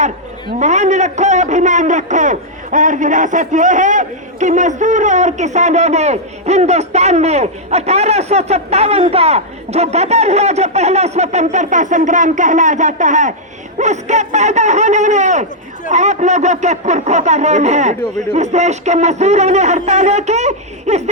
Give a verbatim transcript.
मान रखो, अभिमान रखो। और विरासत ये है कि मजदूरों और किसानों ने हिंदुस्तान में अठारह सौ सत्तावन का जो गदर हुआ, जो पहला स्वतंत्रता संग्राम कहलाया जाता है, उसके पैदा होने में आप लोगों के पुरखों का रोल है। इस देश के मजदूरों ने हड़तालें की, इस